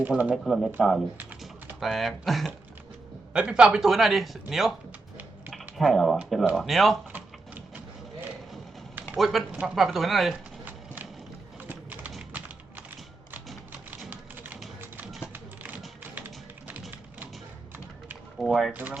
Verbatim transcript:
คนละเม็ดคนละเม็ดตายเลยแตกเฮ้ยพี่ฝากไปตัวหน่อยดิเนียวใช่เหรอวะเป็นไรวะเนียวโอ๊ยเป็นฝากไปตัวหน่อยดิป่วยซื้อไม่